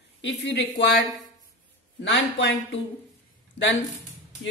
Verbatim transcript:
If you require nine point two, then